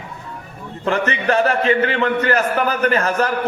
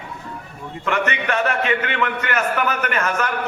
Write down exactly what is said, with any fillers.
प्रतीक दादा केंद्रीय मंत्री असताना त्यांनी हजार